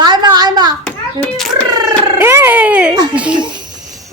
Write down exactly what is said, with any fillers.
Einmal, einmal.